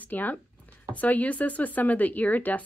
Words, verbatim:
stamp. So I use this with some of the iridescent